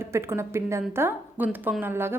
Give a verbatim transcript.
పెట్టుకున్న పిండి అంతా గుంత పొంగనాల్లాగా